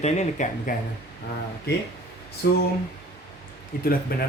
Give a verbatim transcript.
Ini dekat bukan? Ha, okay. So itulah kebenaran.